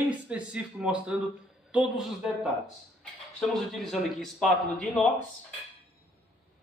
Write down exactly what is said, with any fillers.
bem específico mostrando todos os detalhes. Estamos utilizando aqui espátula de inox.